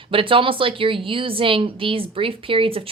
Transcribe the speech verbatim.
But it's almost like you're using these brief periods of